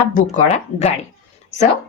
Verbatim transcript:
বুক করা গাড়ি। সো